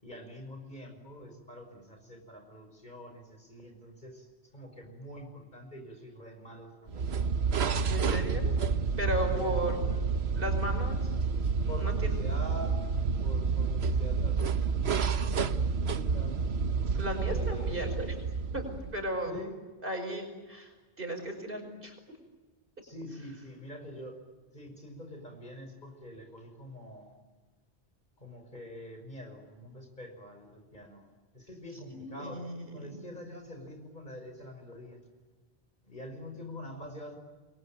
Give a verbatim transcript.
y al mismo tiempo es para utilizarse para producciones y así, entonces es como que muy importante y yo soy re malo. ¿En serio? Pero por las manos, por no tiene... por, por necesidad, las mías también, pero ahí tienes que estirar mucho. Sí, sí, sí, mira que yo sí, siento que también es porque le cogí como, como que miedo, un respeto al, al piano. Es que es bien complicado, ¿no? Con la izquierda llevas el ritmo, con la derecha la melodía. Y al mismo tiempo con ambas llevas